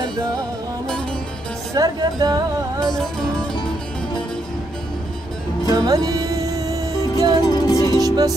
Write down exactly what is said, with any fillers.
سرگردانم تمنی گنجیش بس